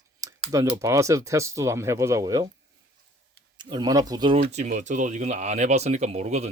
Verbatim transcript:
일단 저 방아쇠 테스트도 한번 해보자고요. 얼마나 부드러울지 뭐 저도 이건 안 해봤으니까 모르거든요.